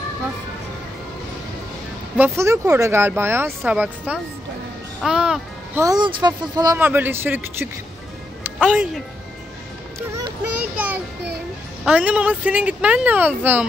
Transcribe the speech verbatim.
Waffle. Waffle yok orada galiba ya Starbucks'ta. Aa, Holland waffle falan var böyle şöyle küçük. Ay. Gelsin. Annem ama senin gitmen lazım.